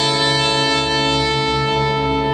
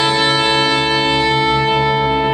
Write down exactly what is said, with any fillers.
(no speech)